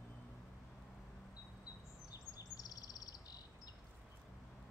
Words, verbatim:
(no speech)